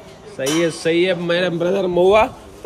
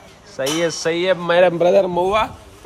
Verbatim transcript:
सही है सही है मेरे ब्रदर महुआ।